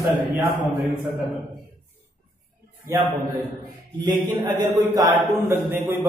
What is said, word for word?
है, यहाँ पहुंच रहे हैं सतह पर, यहाँ पहुंच रहे हैं। लेकिन अगर कोई कार्टून रख दे, कोई